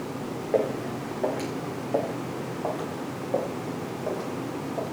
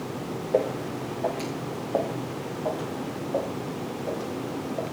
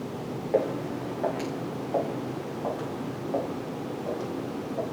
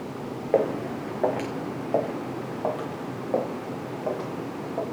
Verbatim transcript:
(no speech)